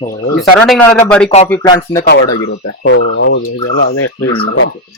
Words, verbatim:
ಈ ಸರೌಂಡಿಂಗ್ ನೋಡಿದ್ರೆ ಬರೀ ಕಾಫಿ ಪ್ಲಾಂಟ್ಸ್ ಇಂದ ಕವರ್ಡ್ ಆಗಿರುತ್ತೆ. ಹೌದು, ಇದೆಲ್ಲ ಅದೇ